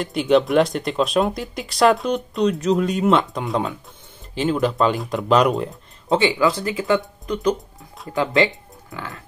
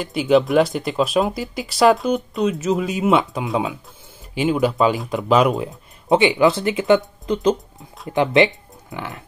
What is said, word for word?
tiga belas titik nol titik satu tujuh lima teman-teman. Ini udah paling terbaru ya. Oke, langsung saja kita tutup, kita back. Nah,